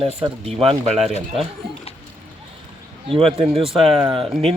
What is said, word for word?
Sir ದಿವಾನ್ ಬಳ್ಳಾರಿ ಅಂತ. ಇವತ್ತಿನ ದಿವಸ ನಿನ್ನೆ